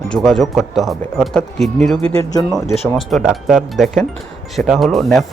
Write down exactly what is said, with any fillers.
যোগাযোগ করতে হবে। অর্থাৎ কিডনি রোগীদের জন্য যে সমস্ত ডাক্তার দেখেন সেটা হলো নেফ্রো